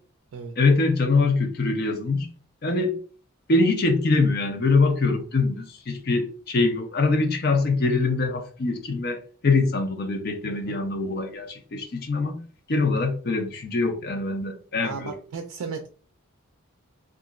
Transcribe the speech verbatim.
Evet. Evet, evet, canavar kültürüyle yazılmış. Yani beni hiç etkilemiyor yani. Böyle bakıyorum dümdüz. Hiçbir şeyim yok. Arada bir çıkarsa gerilimde hafif bir irkilme her insanda olabilir. Beklemediği anda bu olay gerçekleştiği için ama genel olarak böyle bir düşünce yok yani bende. Aa Beğenmiyorum. bak Pet Sematary